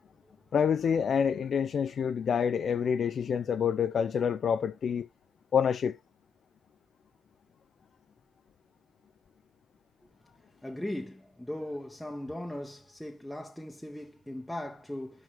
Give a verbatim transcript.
Privacy and intention should guide every decisions about the cultural property ownership. Agreed, though some donors seek lasting civic impact through